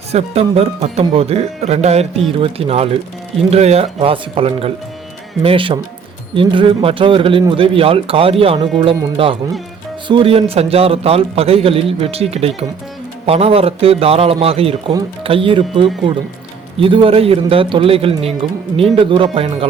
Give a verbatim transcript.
September பத்தொம்போது ரெண்டாயிரத்தி இருபத்தி நாலு இன்றைய ராசி பலன்கள். மேஷம். இன்று மற்றவர்களின் உதவியால் காரிய அனுகூலம் உண்டாகும். சூரியன் சஞ்சாரத்தால் பகைகளில் வெற்றி கிடைக்கும். பணவரத்து தாராளமாக இருக்கும். கையிருப்பு கூடும். இதுவரை இருந்த தொல்லைகள் நீங்கும். நீண்ட தூர பயணங்கள்